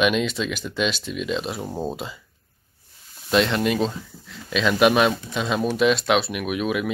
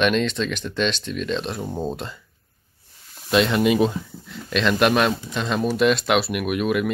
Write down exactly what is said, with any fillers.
Tai niistäkin sitten testivideota sun muuta. Tai ihan niinku, eihän tämä, tämä mun testaus niinku juuri